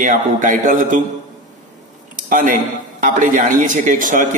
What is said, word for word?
એ આપણું ટાઇટલ હતું અને આપણે જાણીએ છીએ કે એક સ